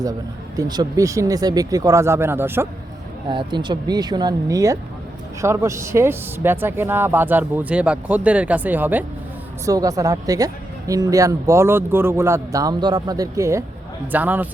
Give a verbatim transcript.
যাবে না, তিনশো বিশের নিচে বিক্রি করা যাবে না দর্শক। তিনশো বিশ ওনার নিয়ে সর্বশেষ বেচা কেনা বাজার বুঝে বা খদ্দেরের কাছেই হবে। চৌগাছার হাট থেকে ইন্ডিয়ান বলদ গরুগুলার দাম দর আপনাদেরকে জানানো